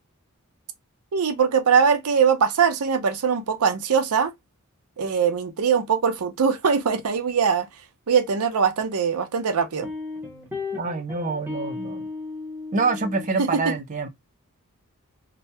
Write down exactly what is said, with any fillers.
Y porque para ver qué va a pasar, soy una persona un poco ansiosa, eh, me intriga un poco el futuro y bueno, ahí voy a, voy a tenerlo bastante, bastante rápido. Ay, no, no, no. No, yo prefiero parar el tiempo.